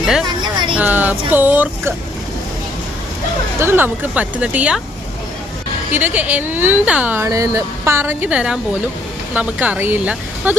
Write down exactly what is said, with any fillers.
Pork ഇതൊന്നും നമുക്ക് പറ്റുന്ന ടീയ. ഇതൊക്കെ എന്താണെന്ന് പറഞ്ഞു തരാൻ പോലും നമുക്കറിയില്ല. അത്